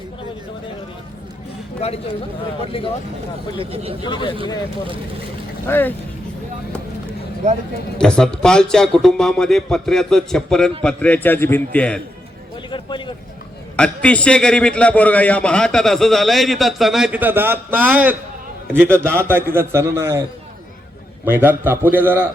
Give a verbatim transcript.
त्या सतपालच्या कुटुंबामध्ये पत्र्याचं छप्परन, पत्र्याच्या जी भिंती आहेत, अतिशय गरिबीतला पोरगा. या महाटात असं झालंय, जिथं चण आहे तिथं दात नाहीत, जिथं दात आहे तिथं चण नाहीत. मैदान तापू द्या जरा.